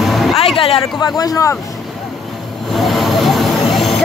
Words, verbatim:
Aí galera, com vagões novos.